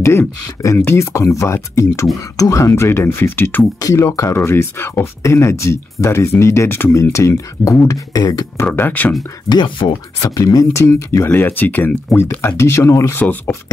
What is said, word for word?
Then, and this converts into two hundred fifty-two kilocalories of energy that is needed to maintain good egg production. Therefore, supplementing your layer chicken with additional source of